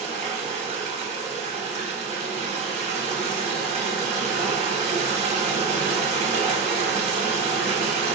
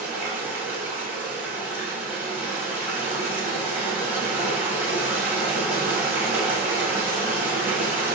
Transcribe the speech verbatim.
(no speech)